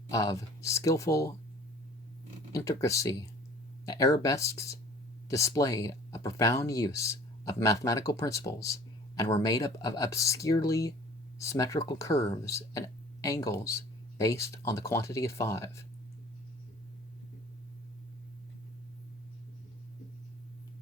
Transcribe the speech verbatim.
of skillful intricacy, the arabesques displayed a profound use of mathematical principles and were made up of obscurely symmetrical curves and angles based on the quantity of five.